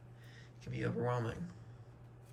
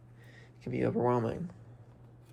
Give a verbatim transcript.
It can be overwhelming.